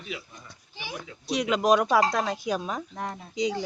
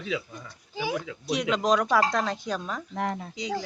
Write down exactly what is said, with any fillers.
Kiek la boro pam ta na khiam ma. Na na. Kiek